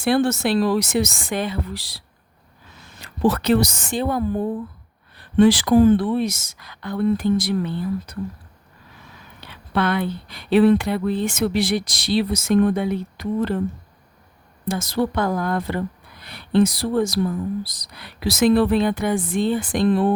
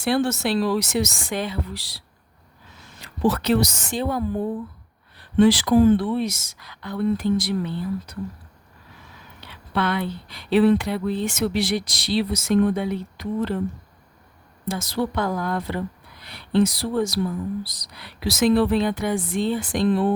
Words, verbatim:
sendo, Senhor, os seus servos, porque o seu amor nos conduz ao entendimento. Pai, eu entrego esse objetivo, Senhor, da leitura da sua palavra em suas mãos, que o Senhor venha trazer, Senhor,